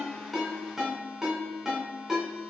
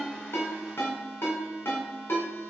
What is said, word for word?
(no speech)